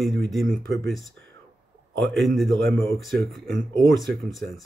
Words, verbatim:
the redeeming purpose in the dilemma or, circ or circumstance.